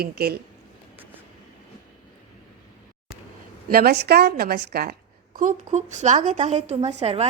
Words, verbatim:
जिंकेल. नमस्कार नमस्कार खूप खूप स्वागत आहे तुम्हा सर्वांचं